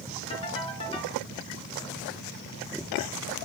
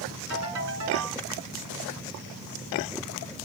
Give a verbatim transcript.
(no speech)